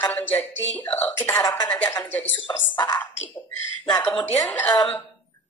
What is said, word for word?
akan menjadi uh, kita harapkan nanti akan menjadi superstar gitu. Nah kemudian um,